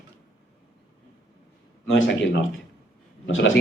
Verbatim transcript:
No es aquí el norte. Nosotros